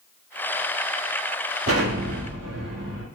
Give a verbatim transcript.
(no speech)